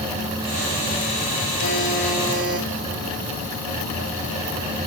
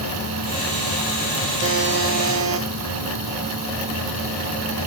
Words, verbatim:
(no speech)